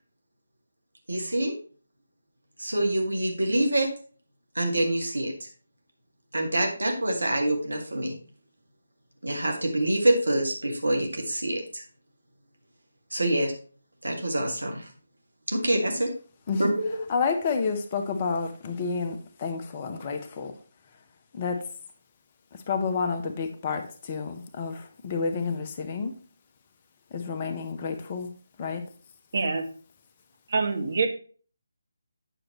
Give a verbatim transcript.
You see? So you, you believe it, and then you see it. And that, that was an eye-opener for me. You have to believe it first before you could see it. So yeah, that was awesome. Okay, that's it. I like how you spoke about being thankful and grateful. That's, that's probably one of the big parts too of believing and receiving, is remaining grateful, right? Yeah. Um, you